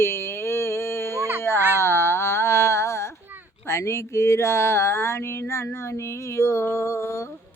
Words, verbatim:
పనికిరాని నన్ను నీయో